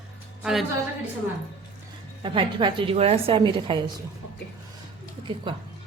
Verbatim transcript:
ভাইটি ভাত ৰেডি কৰাই আছে, আমি এতিয়া খাই আছোঁ। অ'কে অ'কে কোৱা।